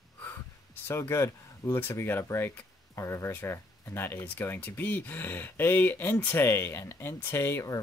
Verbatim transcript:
So good. Ooh, looks like we got a break or reverse rare. And that is going to be a Entei. An Entei or